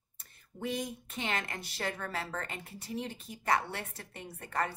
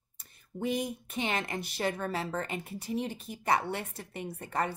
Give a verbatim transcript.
we can and should remember and continue to keep that list of things that God has